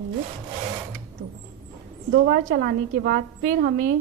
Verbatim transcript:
तो दो बार चलाने के बाद फिर हमें